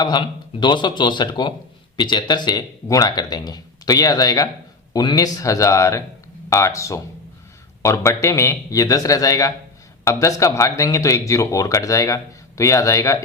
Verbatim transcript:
अब हम दो सौ चौसठ को पिचहत्तर से गुणा कर देंगे तो ये आ जाएगा उन्नीस हजार आठ सौ और बट्टे में ये दस रह जाएगा। अब दस का भाग देंगे तो एक जीरो और कट जाएगा तो ये आ जाएगा